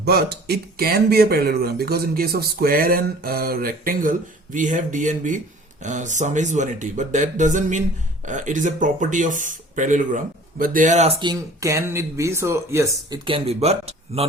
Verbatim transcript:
but it can be a parallelogram, because in case of square and uh, rectangle we have D and B, uh, sum is one eighty, but that doesn't mean uh, it is a property of parallelogram. But they are asking, can it be? So yes, it can be, but not